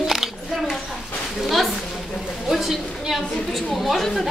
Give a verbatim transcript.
У нас очень... Нет, почему? Может,